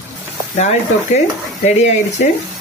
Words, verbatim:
தால் தொக்கு ரெடி ஆயிடுச்சு.